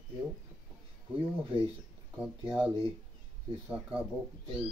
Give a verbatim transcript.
Eu fui uma vez, quando tinha ali, isso acabou com ele.